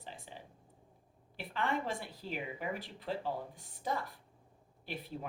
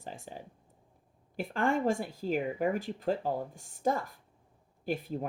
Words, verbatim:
I said. If I wasn't here, where would you put all of this stuff? If you weren't